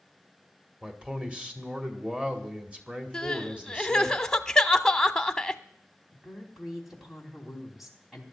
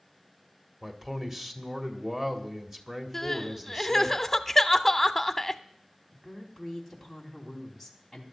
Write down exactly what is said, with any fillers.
My pony snorted wildly and sprang forward as the sled... Oh, God! The bird breathed upon her wounds and